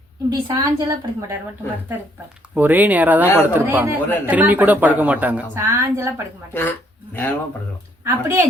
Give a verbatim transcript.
இப்படி சாஞ்செல்லாம் படுக்க மாட்டாரு, மட்டும் மட்டும் தான் இருப்பாரு. ஒரே நேரம் தான் படுத்திருப்பாங்க, திரும்பி கூட படுக்க மாட்டாங்க, சாஞ்செல்லாம் படுக்க மாட்டாங்க, நேரமா படுக்கலாம். அப்படியே